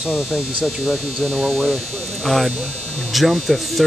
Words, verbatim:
Some of the things you set your records in and what way? Uh, jumped a thirty.